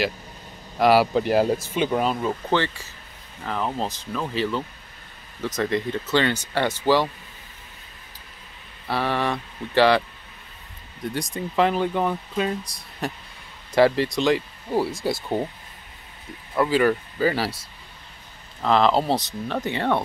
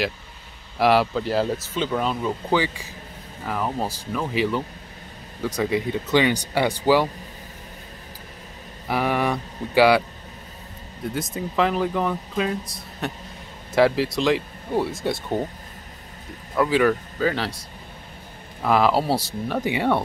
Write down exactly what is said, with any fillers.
yet. Uh, but yeah, let's flip around real quick. Uh, almost no halo. Looks like they hit a clearance as well. Uh, we got, did this thing finally go on clearance? Tad bit too late. Oh, this guy's cool. The Arbiter, very nice. Uh, almost nothing else.